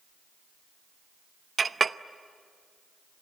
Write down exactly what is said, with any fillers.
(no speech)